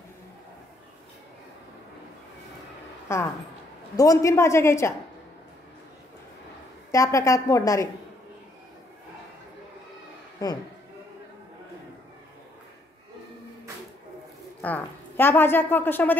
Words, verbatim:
हां, दोन तीन भाज्या घ्यायच्या, त्या प्रकारात मोडणारी. हां, ह्या भाज्या कशामध्ये